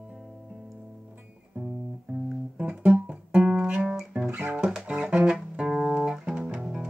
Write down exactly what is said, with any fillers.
(no speech)